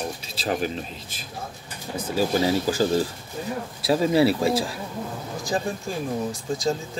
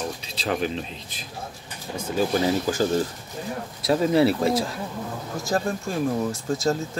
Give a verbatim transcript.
Uite, ce avem noi aici? Asta le-o pe neanicu așa de... Ce avem neanicu aici? Păi ce avem, puiul meu, specialitate.